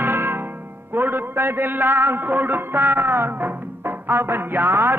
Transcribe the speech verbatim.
கொடுத்ததெல்லாம் கொடுத்தான் அவன் யார்